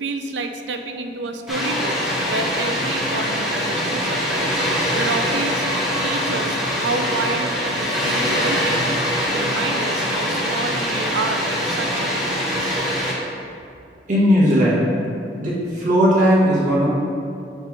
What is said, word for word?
feels like stepping into a storybook where every corner is a surprise. The Rockies teach us how wide we can dream and remind us how small we are in such a big place. In New Zealand, the floor line is one